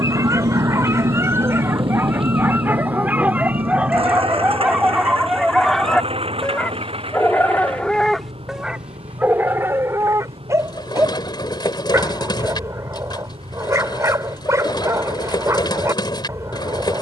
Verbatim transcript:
(no speech)